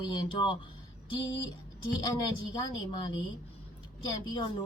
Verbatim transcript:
ရင်တော့ဒီဒီ energy ကနေမှလေပြန်ပြီးတော့